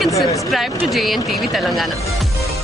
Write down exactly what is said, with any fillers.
Subscribe to J N T V Telangana.